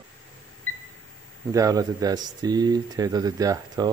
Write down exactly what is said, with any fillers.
درات دستی تعداد ده تا